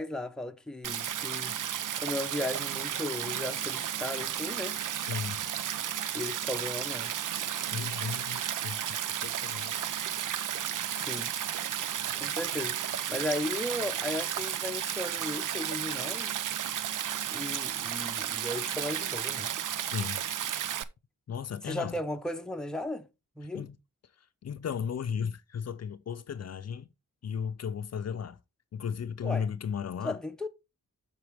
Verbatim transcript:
lá, fala que, que como é uma viagem muito já solicitada, assim, né? Sim. E eles cobram a mais. Sim, com certeza. Mas aí, eu, aí acho que a gente vai nesse ano aí, seis de nove, e, e, e aí fica mais de boa, né? Sim. Nossa, Você é já tem não. alguma coisa planejada no Rio? En- Então, no Rio, eu só tenho hospedagem e o que eu vou fazer lá. Inclusive, tem um Uai, amigo que mora já lá. tem tudo.